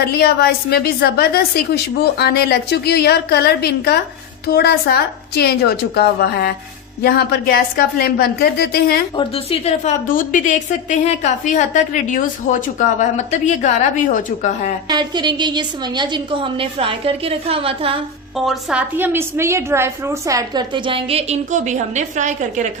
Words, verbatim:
कर लिया हुआ, इसमें भी जबरदस्त सी खुशबू आने लग चुकी हुई है और कलर भी इनका थोड़ा सा चेंज हो चुका हुआ है। यहाँ पर गैस का फ्लेम बंद कर देते हैं और दूसरी तरफ आप दूध भी देख सकते हैं काफी हद तक रिड्यूस हो चुका हुआ है, मतलब ये गाढ़ा भी हो चुका है। ऐड करेंगे ये सेवइयां जिनको हमने फ्राई करके रखा हुआ था और साथ ही हम इसमें ये ड्राई फ्रूट्स ऐड करते जाएंगे, इनको भी हमने फ्राई करके रखा